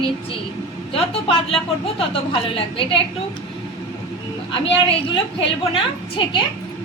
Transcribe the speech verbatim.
নিচ্ছি, যত পাতলা করব তত ভালো লাগবে। এটা একটু আমি আর এগুলো ফেলবো না, ছেঁকে